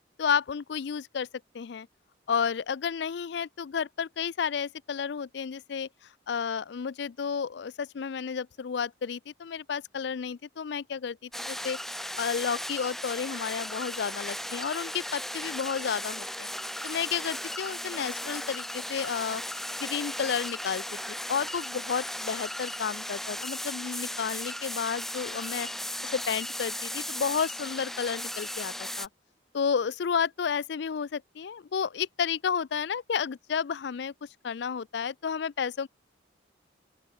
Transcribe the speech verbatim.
तो आप उनको यूज़ कर सकते हैं। और अगर नहीं है तो घर पर कई सारे ऐसे कलर होते हैं, जैसे अ, मुझे तो सच में मैंने जब शुरुआत करी थी तो मेरे पास कलर नहीं थे, तो मैं क्या करती थी, जैसे अ, लौकी और तोरई हमारे यहाँ बहुत ज़्यादा लगती हैं और उनके पत्ते भी बहुत ज़्यादा होते हैं। तो मैं क्या करती थी, उनसे नेचुरल तरीके से अ, ग्रीन कलर निकालती थी और वो बहुत बेहतर काम करता था। मतलब निकालने के बाद जो अ, मैं उसे पेंट करती थी तो बहुत सुंदर कलर निकल के आता था। तो शुरुआत तो ऐसे भी हो सकती है। वो एक तरीका होता है ना कि अग जब हमें कुछ करना होता है तो हमें पैसों